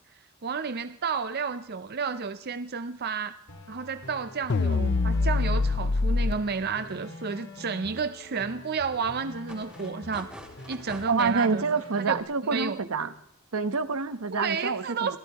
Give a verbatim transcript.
往里面倒料酒，料酒先蒸发，然后再倒酱油，把酱油炒出那个美拉德色，就整一个全部要完完整整的裹上，一整个美拉德色。哇，对，你这个复杂，这个过程复杂。对，你这个过程很复杂。每一次都